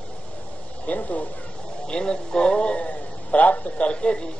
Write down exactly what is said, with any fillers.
किंतु इनको प्राप्त करके भी